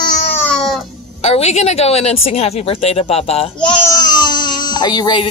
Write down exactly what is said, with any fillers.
Are we gonna go in and sing happy birthday to Bubba? Yeah. Are you ready to